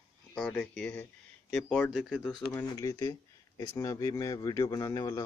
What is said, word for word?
और एक ये है, ये पॉट देखे दोस्तों मैंने ली थी, इसमें अभी मैं वीडियो बनाने वाला